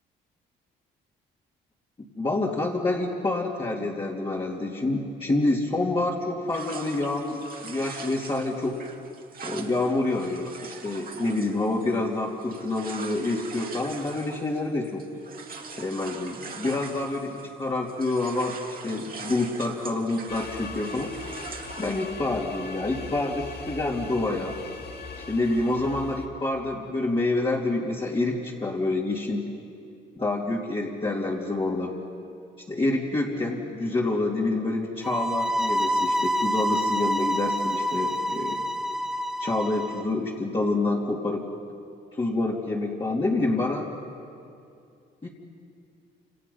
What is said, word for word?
Valla kanka ben ilkbaharı tercih ederdim herhalde. Çünkü şimdi sonbahar çok fazla böyle yağmur, yağış vesaire çok o yağmur yağıyor. İşte ne bileyim hava biraz daha fırtınalı oluyor, esiyor falan. Ben öyle şeyleri de çok sevmezdim. Biraz daha böyle içi karartıyor, hava işte bulutlar, kara bulutlar çöküyor falan. Ben ilkbahar diyorum ya. İlkbaharda güzel bir doğaya. İşte ne bileyim o zamanlar ilkbaharda böyle meyveler de bir- mesela erik çıkar böyle yeşil. Daha gök erik derler bizim orada. İşte erik gökken güzel olur. Ne bileyim böyle bir çağla meyvesi işte tuzu alırsın yanına gidersin işte e, çağlaya tuzu işte dalından koparıp tuzlanıp yemek falan ne bileyim bana ilk